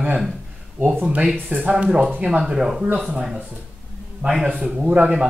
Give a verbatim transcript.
은 오픈 메이크스 사람들을 어떻게 만들어요? 플러스 마이너스 마이너스 우울하게 만들어요.